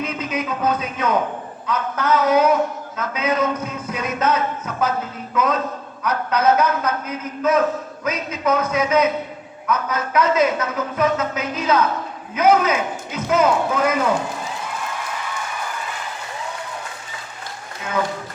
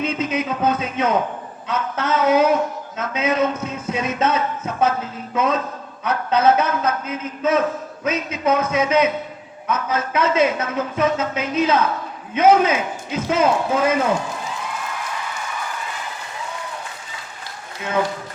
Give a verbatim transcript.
Ibigay ko po sa inyo ang tao na merong sinseridad sa paglilingkod at talagang naglilingkod twenty-four seven. Ang alkalde ng lungsod ng Maynila, Yorme Isko Moreno.